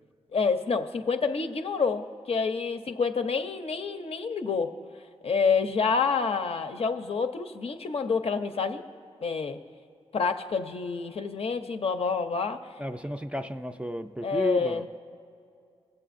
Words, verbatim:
É, não, cinquenta me ignorou, que aí cinquenta nem, nem, nem ligou. É, já, já os outros, vinte mandou aquela mensagem é, prática de infelizmente, blá blá blá blá. Ah, você não se encaixa no nosso perfil? É,